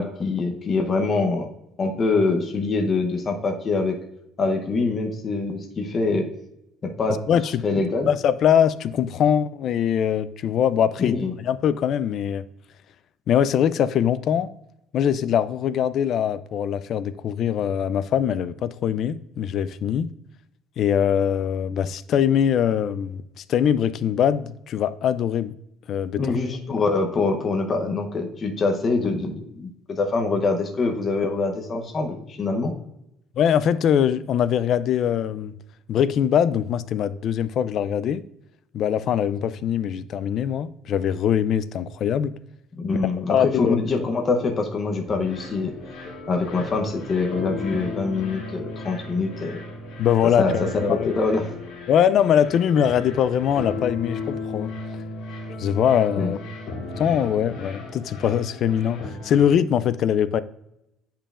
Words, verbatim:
qui, qui est vraiment, on peut se lier de, de sympathie avec, avec lui, même si ce qu'il fait n'est pas Ouais, tu très tu vas à légal. sa place, tu comprends et euh, tu vois. Bon, après, il Oui, travaille un peu quand même, mais, mais ouais, c'est vrai que ça fait longtemps. Moi, j'ai essayé de la re-regarder là, pour la faire découvrir euh, à ma femme. Elle n'avait pas trop aimé, mais je l'avais fini. Et euh, bah, si t'as aimé, euh, si t'as aimé Breaking Bad, tu vas adorer euh, Better Call juste pour, euh, pour, pour ne pas. Donc, tu, tu as essayé de, de- que ta femme regarde. Est-ce que vous avez regardé ça ensemble, finalement? Ouais, en fait, euh, on avait regardé euh, Breaking Bad, donc moi, c'était ma deuxième fois que je la regardais. Bah, à la fin, elle n'avait même pas fini, mais j'ai terminé, moi. J'avais re-aimé, c'était incroyable. Mais là, on Hmm. a Après, il faut regardé- me dire comment tu as fait, parce que moi, j'ai pas réussi avec ma femme. C'était, on a vu vingt minutes, euh, trente minutes, et Bah ça, voilà, ça, tu ça s'est arrêté là. Voilà. Ouais, non, mais elle a tenu, mais elle regardait pas vraiment, elle a pas aimé, je sais pas pourquoi. Je sais pas. euh, Hmm. Pourtant, ouais, ouais. Peut-être c'est pas c'est féminin. C'est le rythme, en fait, qu'elle avait pas.